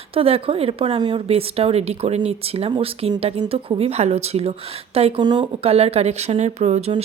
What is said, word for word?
তো দেখো এরপর আমি ওর বেসটাও রেডি করে নিচ্ছিলাম। ওর স্কিনটা কিন্তু খুবই ভালো ছিল, তাই কোনো কালার কারেকশানের প্রয়োজন